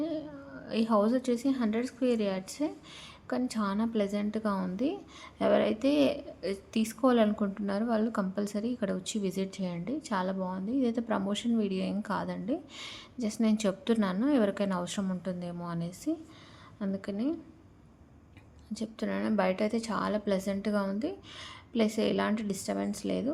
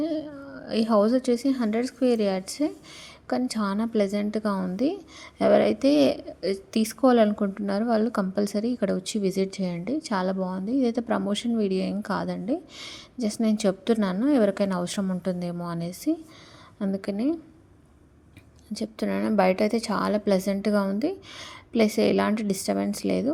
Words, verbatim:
ఈ హౌస్ వచ్చేసి hundred square యార్డ్సే, కానీ చాలా ప్లెజెంట్గా ఉంది. ఎవరైతే తీసుకోవాలనుకుంటున్నారో వాళ్ళు కంపల్సరీ ఇక్కడ వచ్చి విజిట్ చేయండి, చాలా బాగుంది. ఇదైతే ప్రమోషన్ వీడియో ఏం కాదండి, జస్ట్ నేను చెప్తున్నాను ఎవరికైనా అవసరం ఉంటుందేమో అనేసి, అందుకని చెప్తున్నాను. బయట అయితే చాలా ప్లెజెంట్గా ఉంది, ప్లస్ ఎలాంటి డిస్టర్బెన్స్ లేదు.